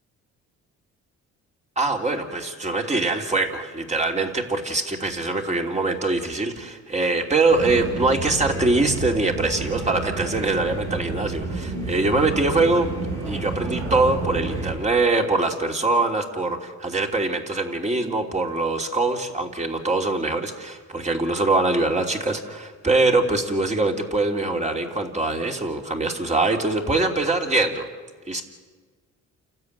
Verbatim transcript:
Ah, bueno, pues yo me tiré al fuego, literalmente, porque es que pues eso me cogió en un momento difícil. Eh, pero eh, no hay que estar tristes ni depresivos para meterse necesariamente al gimnasio. Eh, yo me metí de fuego y yo aprendí todo por el internet, por las personas, por hacer experimentos en mí mismo, por los coaches, aunque no todos son los mejores, porque algunos solo van a ayudar a las chicas. Pero pues tú básicamente puedes mejorar en cuanto a eso, cambias tus hábitos, puedes empezar yendo.